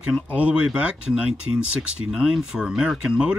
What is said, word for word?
All the way back to nineteen sixty-nine for American Motors.